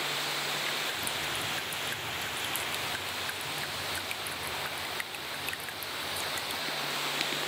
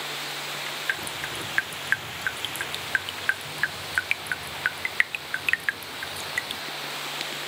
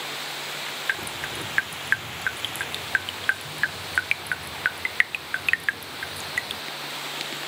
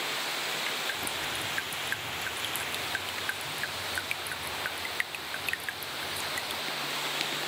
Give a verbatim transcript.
(no speech)